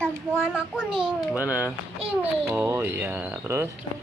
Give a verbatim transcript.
Tabungan aku nih. Mana? Ini. Oh iya, terus?